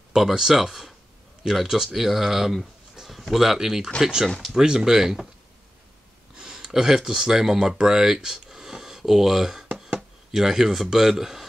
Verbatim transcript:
by myself, you know, just um, without any protection. Reason being, if I have to slam on my brakes, or, you know, heaven forbid,